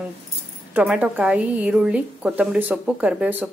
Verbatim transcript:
tomato ಕಾಯಿ, ಈರುಳ್ಳಿ, ಕೊತ್ತಂಬರಿ ಸೊಪ್ಪು, ಕರಿಬೇವು ಸೊಪ್ಪು